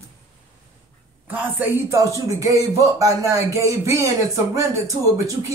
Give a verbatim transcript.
God said he thought you'd have gave up by now and gave in and surrendered to it, but you keep